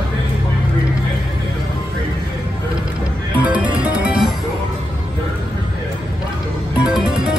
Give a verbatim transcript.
(no speech)